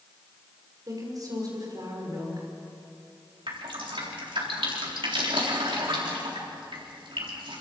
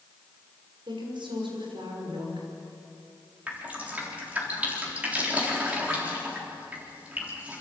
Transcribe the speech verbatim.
Thicken the sauce with flour and milk.